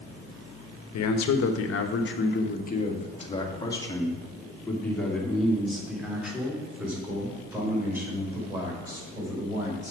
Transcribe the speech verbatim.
The answer that the average reader would give to that question would be that it means the actual physical domination of the blacks over the whites.